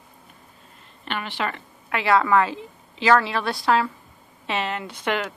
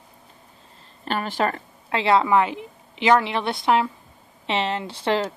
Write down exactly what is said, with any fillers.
And I'm going to start, I got my yarn needle this time, and instead of